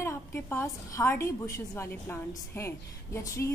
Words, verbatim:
अगर आपके पास Hardy bushes वाले प्लांट्स हैं या ट्रीज